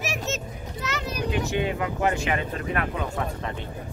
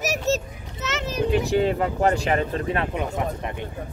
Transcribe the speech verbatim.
Uite ce evacuare și are turbina acolo în față, tati.